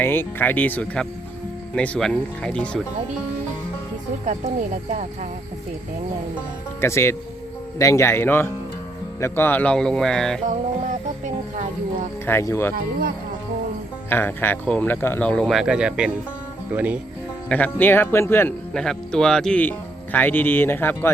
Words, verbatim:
ไหนขายดีสุดครับในสวนขายดีสุดขายดีที่สุดกับต้นนี้ละจ้าค่ะเกษตรแดงใหญ่เกษตรแดงใหญ่เนาะแล้วก็ลองลงมาลองลงมาก็เป็นขาหยวกขาหยวกขาหยวกขาโคมอ่าขาโคมแล้วก็ลองลงมาก็จะเป็นตัวนี้นะครับนี่ครับเพื่อนๆนะครับตัวที่ขายดีๆนะครับก็